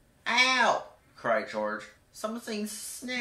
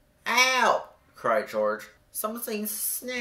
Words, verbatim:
Ow! cried George. Something snapped.